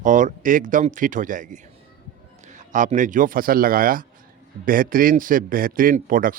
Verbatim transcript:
और एकदम फिट हो जाएगी। आपने जो फसल लगाया बेहतरीन से बेहतरीन प्रोडक्शन